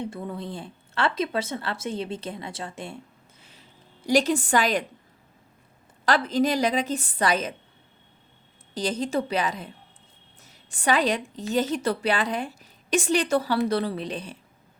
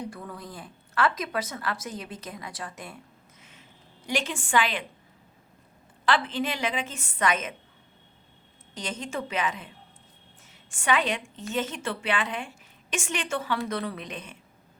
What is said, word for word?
दोनों ही हैं। आपके पर्सन आपसे ये भी कहना चाहते हैं, लेकिन शायद अब इन्हें लग रहा कि शायद यही तो प्यार है, शायद यही तो प्यार है, इसलिए तो हम दोनों मिले हैं।